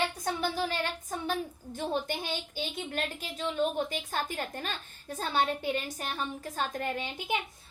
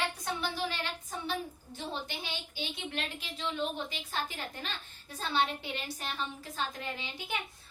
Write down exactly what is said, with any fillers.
रक्त संबंधों ने रक्त संबंध जो होते हैं एक एक ही ब्लड के जो लोग होते हैं एक साथ ही रहते हैं ना, जैसे हमारे पेरेंट्स हैं हम उनके साथ रह रहे हैं, ठीक है,